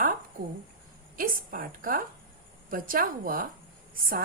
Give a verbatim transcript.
आपको इस पाठ का बचा हुआ